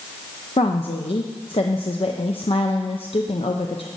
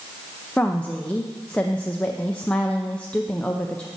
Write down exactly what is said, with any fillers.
"Phronsie," said Missus Whitney, smilingly stooping over the child.